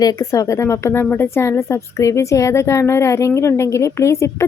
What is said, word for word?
ിലേക്ക് സ്വാഗതം. അപ്പോൾ നമ്മുടെ ചാനൽ സബ്സ്ക്രൈബ് ചെയ്യാതെ കാണുന്നവരാരെങ്കിലും ഉണ്ടെങ്കിൽ പ്ലീസ് ഇപ്പോൾ